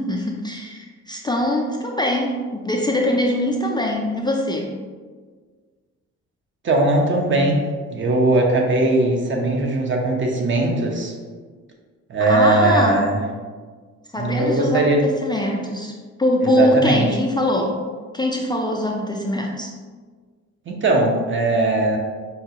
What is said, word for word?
Estão, estão bem. Se depender de mim, estão bem. E você? Então, não tão bem. Eu acabei sabendo de uns acontecimentos. Ah, é, e sabendo eu de uns gostaria. acontecimentos. Por, por quem? Exatamente. Quem falou? Quem te falou os acontecimentos? Então, é,